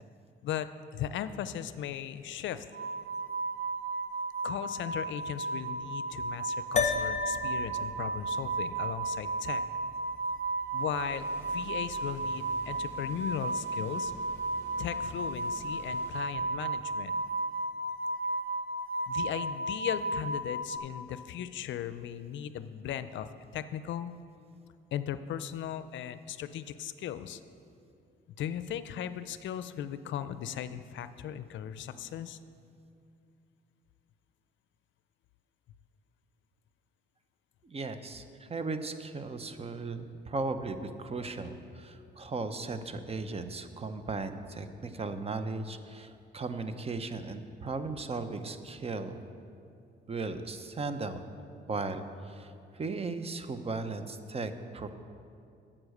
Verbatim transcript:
But the emphasis may shift. Call center agents will need to master customer experience and problem solving alongside tech, while V As will need entrepreneurial skills, tech fluency, and client management. The ideal candidates in the future may need a blend of technical, interpersonal, and strategic skills. Do you think hybrid skills will become a deciding factor in career success? Yes, hybrid skills will probably be crucial. Call center agents who combine technical knowledge, communication, and problem solving skill will stand out, while V As who balance tech